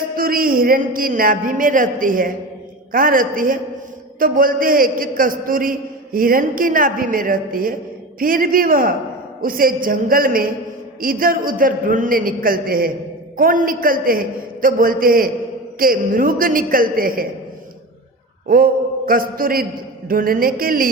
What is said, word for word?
कस्तूरी हिरण की नाभि में रहती है। कहाँ रहती है? तो बोलते हैं कि कस्तूरी हिरण की नाभि में रहती है, फिर भी वह उसे जंगल में इधर उधर ढूंढने निकलते हैं। कौन निकलते हैं? तो बोलते हैं कि मृग निकलते हैं। वो कस्तूरी ढूंढने के लिए